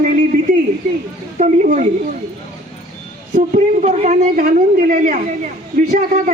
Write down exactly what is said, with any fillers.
भीती कमी होईल. सुप्रीम कोर्टाने घालून दिलेल्या विशाखा